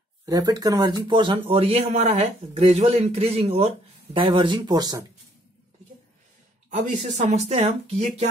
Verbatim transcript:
Rapid converging portion, और ये हमारा है ग्रेजुअल इंक्रीजिंग और डाइवर्जिंग पोर्शन। ठीक है, अब इसे समझते हैं हम कि ये क्या